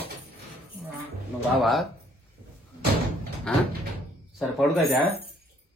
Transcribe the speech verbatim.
నువ్వు రావా సరే పడుతుందా